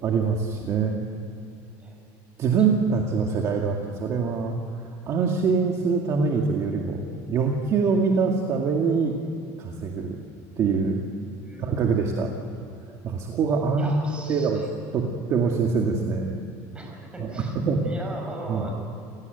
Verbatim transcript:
ありますしね。自分たちの世代だってそれは安心するためにというよりも欲求を満たすために稼ぐっていう感覚でした。なんかそこが安定だととっても新鮮ですね。いや、まあまあ